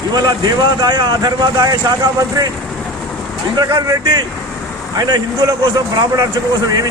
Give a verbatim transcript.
ఇవాళ దేవాదాయ అధర్మాదాయ శాఖ మంత్రి ఇంద్రకరణ్ రెడ్డి ఆయన హిందువుల కోసం బ్రాహ్మణ అర్చకుల కోసం ఏమి